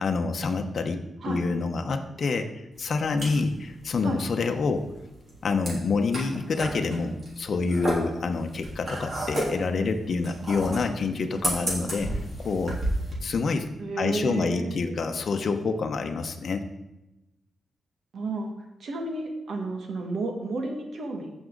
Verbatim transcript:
あの、下がったりってはい。いうのがあって、さらに、その、はい。それを、あの、森に行くだけでも、そういう、あの、結果とかって得られるっていうなような研究とかがあるので、こう、すごいへ相性がいいってえ。いうか、相乗効果がありますね。ああ、ちなみに、あの、その、も森に興味